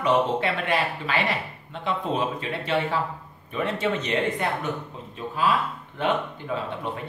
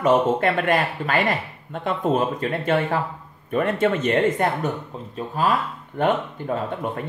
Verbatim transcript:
độ của camera của cái máy này nó có phù hợp với chỗ em chơi hay không. Chỗ em chơi mà dễ thì sao cũng được, còn chỗ khó lớn thì đòi hỏi tốc độ phải